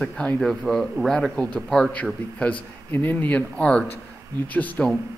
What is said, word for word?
a kind of uh, radical departure, because in Indian art, you just don't